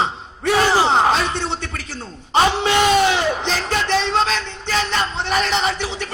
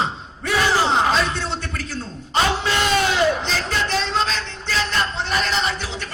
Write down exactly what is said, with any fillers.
വീഴുന്നു, കഴുത്തിന് കുത്തിപ്പിടിക്കുന്നു. അമ്മേ, എന്റെ ദൈവമേ, നിന്റെ അല്ല മുതലാളിയുടെ കഴുത്തിൽ കുത്തി